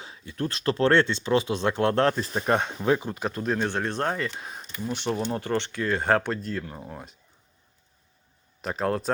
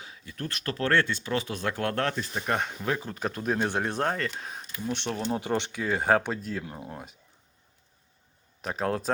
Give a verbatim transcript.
І тут штопоритись, просто закладатись, така викрутка туди не залізає, тому що воно трошки Г-подібно. Ось. Так, але це